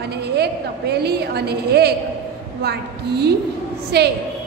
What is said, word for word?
અને એક તપેલી અને એક વાટકી છે।